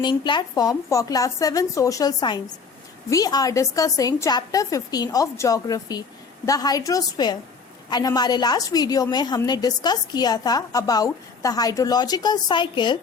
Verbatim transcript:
Platform for class seven social science. We are discussing chapter fifteen of geography, the hydrosphere. And हमारे last video में हमने discuss किया था about the hydrological cycle